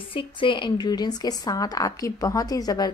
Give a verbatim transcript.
basic से ingredients के साथ आपकी बहुत ही ज़बरदस्त